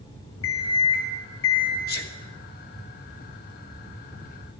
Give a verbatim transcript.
(no speech)